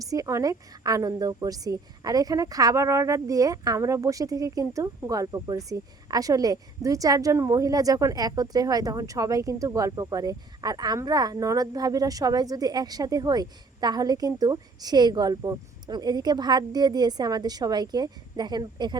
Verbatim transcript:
অনেক আনন্দও করছি। আর এখানে খাবার অর্ডার দিয়ে আমরা বসে থেকে কিন্তু গল্প করছি। আসলে দুই চারজন মহিলা যখন একত্রে হয় তখন সবাই কিন্তু গল্প করে, আর আমরা ননদ ভাবিরা সবাই যদি একসাথে হই তাহলে কিন্তু সেই গল্প। এদিকে ভাত দিয়ে দিয়েছে আমাদের সবাইকে। দেখেন এখানে